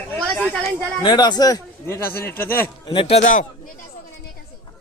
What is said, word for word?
net আছে net আছে নেটটা দে নেটটা দাও